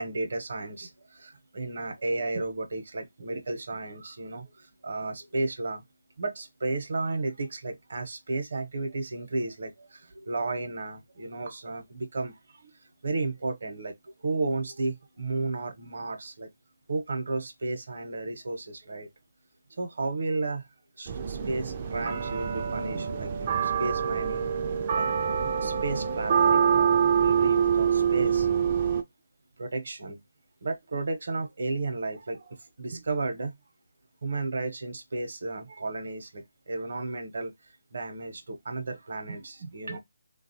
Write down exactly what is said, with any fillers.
and data science, in uh, A I, robotics, like medical science, you know, uh, space law. But space law and ethics, like as space activities increase, like law in uh, you know so become very important. Like who owns the moon or Mars, like who controls space and uh, resources, right? So how will uh, s- space crimes will be punished, like space mining, like space travel, like uh, will be for space protection, but protection of alien life, like if discovered, human rights in space uh, colonies, like environmental damage to another planets, you know.